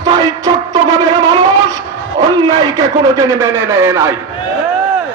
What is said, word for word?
তাই চট্টগ্রামের মানুষ অন্যায়কে কোনোদিন মেনে নেয় নাই।